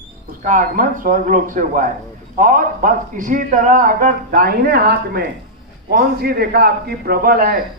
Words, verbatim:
उसका आगमन स्वर्गलोक से हुआ है। और बस इसी तरह अगर दाहिने हाथ में कौन सी रेखा आपकी प्रबल है